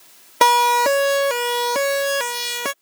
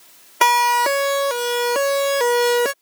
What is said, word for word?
(no speech)